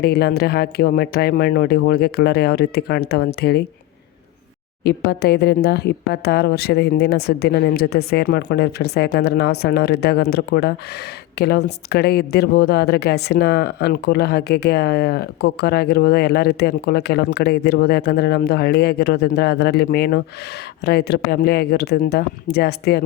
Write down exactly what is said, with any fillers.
ಇಲ್ಲಾಂದರೆ ಹಾಕಿ ಒಮ್ಮೆ ಟ್ರೈ ಮಾಡಿ ನೋಡಿ ಹೋಳಿಗೆ ಕಲರ್ ಯಾವ ರೀತಿ ಕಾಣ್ತಾವಂಥೇಳಿ. ಇಪ್ಪತ್ತೈದರಿಂದ ಇಪ್ಪತ್ತಾರು ವರ್ಷದ ಹಿಂದಿನ ಸುದ್ದಿನ ನಿಮ್ಮ ಜೊತೆ ಶೇರ್ ಮಾಡ್ಕೊಂಡಿರಿ ಫ್ರೆಂಡ್ಸ್. ಯಾಕಂದರೆ ನಾವು ಸಣ್ಣವರಿದ್ದಾಗ ಅಂದರೂ ಕೂಡ ಕೆಲವೊಂದು ಕಡೆ ಇದ್ದಿರ್ಬೋದು, ಆದರೆ ಗ್ಯಾಸಿನ ಅನುಕೂಲ ಹಾಗೆ ಕುಕ್ಕರ್ ಆಗಿರ್ಬೋದು ಎಲ್ಲ ರೀತಿ ಅನುಕೂಲ ಕೆಲವೊಂದು ಕಡೆ ಇದ್ದಿರ್ಬೋದು. ಯಾಕಂದರೆ ನಮ್ಮದು ಹಳ್ಳಿ ಆಗಿರೋದ್ರಿಂದ ಅದರಲ್ಲಿ ಮೇನು ರೈತರ ಫ್ಯಾಮ್ಲಿ ಆಗಿರೋದ್ರಿಂದ ಜಾಸ್ತಿ